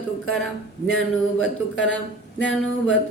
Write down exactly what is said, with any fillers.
Tukaram, Dnyanoba Tukaram, Dnyanoba